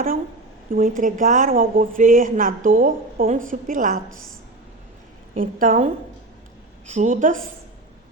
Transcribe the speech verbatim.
e o entregaram ao governador Pôncio Pilatos. Então, Judas